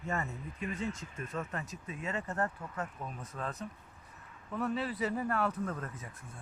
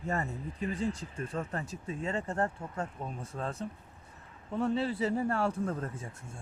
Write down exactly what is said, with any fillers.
Yani bitkimizin çıktığı, tohumdan çıktığı yere kadar toprak olması lazım. Onun ne üzerine ne altında bırakacaksınız.